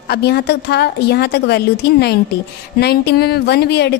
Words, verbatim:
अब यहाँ तक था, यहाँ तक वैल्यू थी नाइन्टी। नाइन्टी में मैं वन भी ऐड